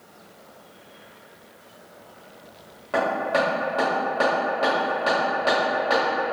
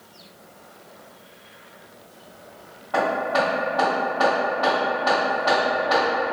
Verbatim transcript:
(no speech)